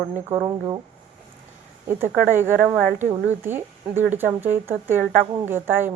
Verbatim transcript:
फोडणी करून घेऊ। इथे कढई गरम व्हायला ठेवली होती, दीड चमचा इथं तेल टाकून घेत आहे।